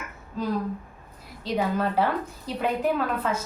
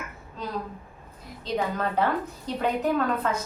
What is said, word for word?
ఇదన్నమాట. ఇప్పుడైతే మనం ఫస్ట్